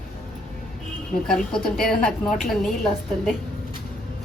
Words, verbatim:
నువ్వు కలుపుతుంటేనే నాకు నోట్లో నీళ్ళు వస్తుంది.